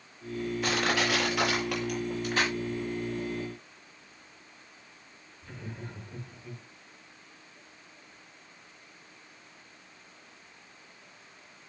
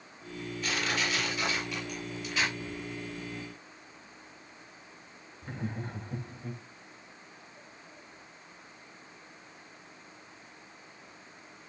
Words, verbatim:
(no speech)